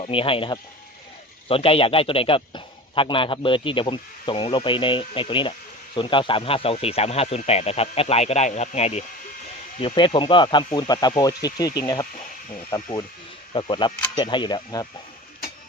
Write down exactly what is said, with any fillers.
มีให้นะครับสนใจอยากได้ตัวไหนก็ทักมาครับเบอร์ที่เดี๋ยวผมส่งลงไปในในตัวนี้แหละศูนย์ เก้า สาม ห้า สอง สี่ สาม ห้า ศูนย์ แปดนะครับแอดไลน์ก็ได้นะครับง่ายดีเดี๋ยวเฟซผมก็คำปูนปัตตาโพชื่อจริงนะครับคำปูนก็กดรับเจ็ดให้อยู่แล้วนะครับ